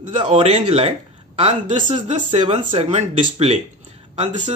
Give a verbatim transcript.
the orange light, and this is the seven segment display, and this is